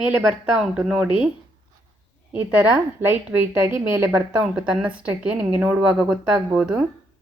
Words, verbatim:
ಮೇಲೆ ಬರ್ತಾ ಉಂಟು ನೋಡಿ. ಈ ಥರ ಲೈಟ್ ವೆಯ್ಟಾಗಿ ಮೇಲೆ ಬರ್ತಾ ಉಂಟು ತನ್ನಷ್ಟಕ್ಕೆ, ನಿಮಗೆ ನೋಡುವಾಗ ಗೊತ್ತಾಗ್ಬೋದು.